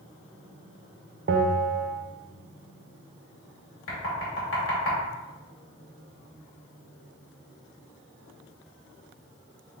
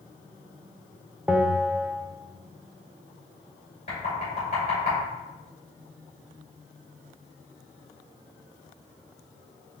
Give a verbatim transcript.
(no speech)